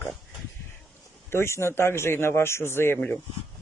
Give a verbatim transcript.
Точно так же і на вашу землю.